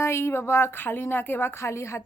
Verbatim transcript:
এই বাবা খালি নাকে বা খালি হাতে